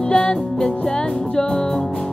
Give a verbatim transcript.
人变沉重。